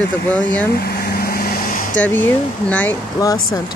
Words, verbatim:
The William W. Knight Law Center.